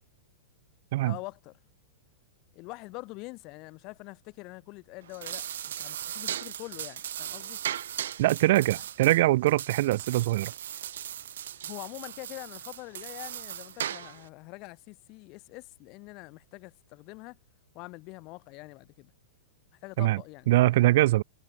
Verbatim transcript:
تمام. اه واكتر. الواحد برضو بينسى، يعني انا مش عارف انا هفتكر انا كل اللي اتقال ده ولا لا، مش مش هفتكر كله يعني، فاهم قصدي؟ لا، تراجع تراجع وتجرب تحل اسئله صغيره. هو عموما كده كده انا الفتره اللي جايه يعني زي ما قلت لك ه- ه- هراجع السي سي اس اس، لان انا محتاج استخدمها واعمل بيها مواقع يعني بعد كده، محتاج تمام، اطبق يعني. ده في الاجازه بقى.